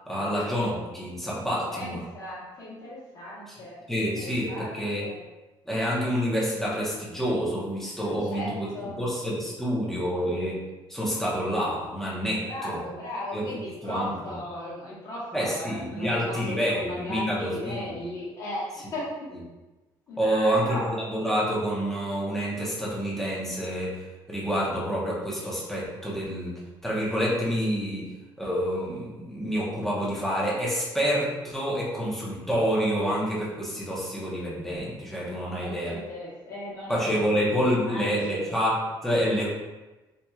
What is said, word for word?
alla Jonotty, Sabbatico. Pensa, che interessante. Sì, sì, perché è anche un'università prestigiosa, ho visto, ho vinto questo Certo, borsa di studio e sono stato là un annetto e bravo, ho quindi il visto prof, anche, il eh prof sì, gli alti riconoscono livelli, gli mica alti così. livelli. Eh. Sì, sì. Ho anche Dai. collaborato con un ente statunitense riguardo proprio a questo aspetto del, tra virgolette, mi, eh, mi occupavo di fare esperto e consultorio anche per questi tossicodipendenti, cioè tu non hai Ah, che idea. interess- eh, no, no, Facevo le, call- le, le immagino. chat e le